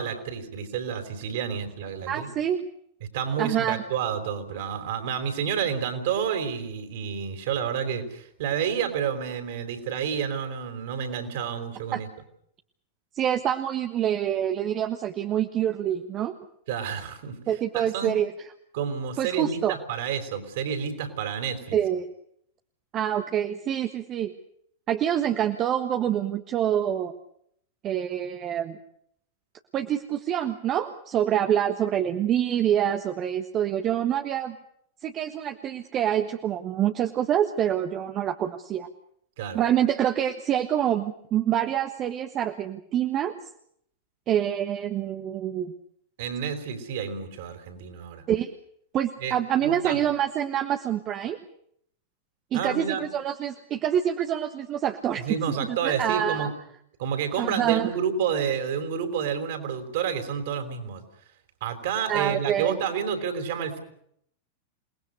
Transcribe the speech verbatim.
la actriz, Griselda Siciliani es la, la Ah, actriz. sí. Está muy Ajá. sobreactuado todo, pero a, a- a mi señora le encantó y, y yo la verdad que la veía, pero me, me distraía, no, no, no me enganchaba mucho con esto. Sí, está muy, le, le diríamos aquí, muy girly, ¿no? Claro. Este tipo de Son series. como Pues series listas justo. para eso, series listas para Netflix. eh, ah, ok, sí, sí, sí. Aquí nos encantó, hubo como mucho, eh, pues discusión, ¿no? Sobre hablar sobre la envidia, sobre esto. Digo, yo no había, sé que es una actriz que ha hecho como muchas cosas, pero yo no la conocía. Claro. Realmente creo que sí hay como varias series argentinas. en- En Netflix sí hay mucho argentino ahora. sí, pues a, Eh, a mí me han salido Gustavo. más en Amazon Prime y Ah, casi siempre mira, son los mismos, y casi siempre son los mismos los actores. mismos actores, sí, Ah, como, como que compran de un ajá. grupo de, de un grupo de alguna productora que son todos los mismos. Acá, Ah, eh, ok. la que vos estás viendo creo que se llama El